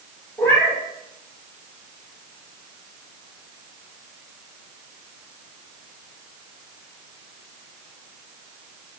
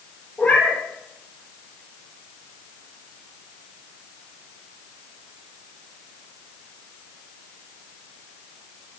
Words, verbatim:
(no speech)